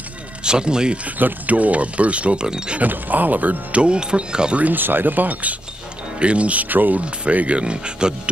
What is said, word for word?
Suddenly, the door burst open, and Oliver dove for cover inside a box. In strode Fagin, the